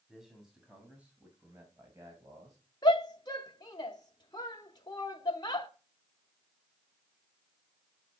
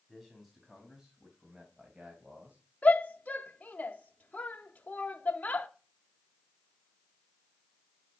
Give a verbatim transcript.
Additions to Congress, which were met by gag laws. Mister Penis, turn toward the mountain.